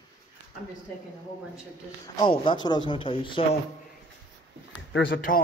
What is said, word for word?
I'm just taking a whole bunch of just... Oh, that's what I was going to tell you. So, there's a tall